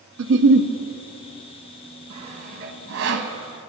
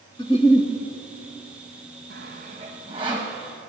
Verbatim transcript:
(no speech)